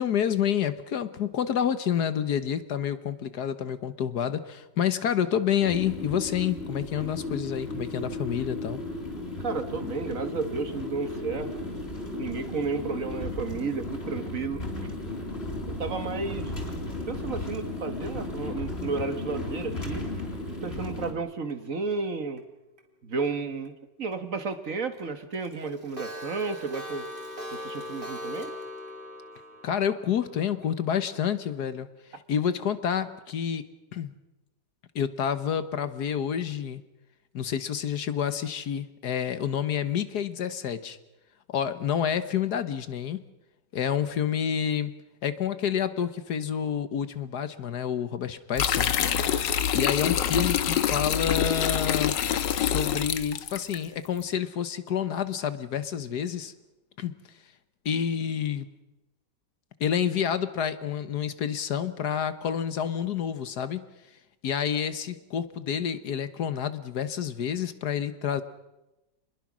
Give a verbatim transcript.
mesmo, hein? É porque, por conta da rotina, né, do dia a dia, que tá meio complicada, tá meio conturbada. Mas, cara, eu tô bem aí. E você, hein? Como é que andam as coisas aí? Como é que anda a família e tal? Cara, tô bem, graças a Deus, tudo dando certo. Ninguém com nenhum problema na minha família, tudo tranquilo. Eu tava mais pensando assim no que fazer, né, no, no meu horário de lazer aqui. Pensando pra ver um filmezinho, ver um negócio pra passar o tempo, né? Você tem alguma recomendação? Você gosta de assistir um filmezinho também? Cara, eu curto, hein? Eu curto bastante, velho. E vou te contar que eu tava pra ver hoje, não sei se você já chegou a assistir, é, o nome é Mickey dezessete. Ó, não é filme da Disney, hein? É um filme... É com aquele ator que fez o, o último Batman, né? O Robert Pattinson. E aí é um filme que fala sobre... Tipo assim, é como se ele fosse clonado, sabe? Diversas vezes. E... ele é enviado para uma, uma expedição para colonizar um mundo novo, sabe? E aí esse corpo dele, ele é clonado diversas vezes para ele tra-